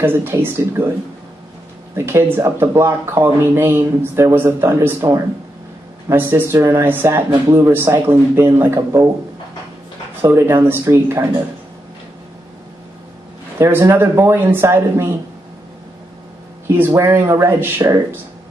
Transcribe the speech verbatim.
because it tasted good. The kids up the block called me names. There was a thunderstorm. My sister and I sat in a blue recycling bin like a boat. Floated down the street, kind of. There was another boy inside of me. He's wearing a red shirt.